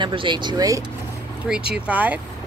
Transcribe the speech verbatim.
Number's eight two eight, three two five,